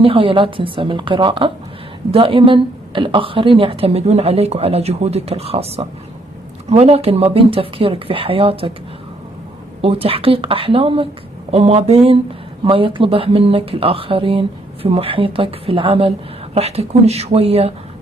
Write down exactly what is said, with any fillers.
النهاية لا تنسى من القراءة دائما الآخرين يعتمدون عليك وعلى جهودك الخاصة، ولكن ما بين تفكيرك في حياتك وتحقيق أحلامك وما بين ما يطلبه منك الآخرين في محيطك في العمل راح تكون شوية